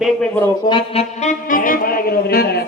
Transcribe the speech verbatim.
ಬೇಗ ಬೇಗ ಬರಬೇಕು ಟೈಮ್ ಭಾಳ ಆಗಿರೋದ್ರಿಂದ